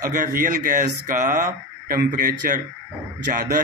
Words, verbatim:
अगर real gas का temperature ज़्यादा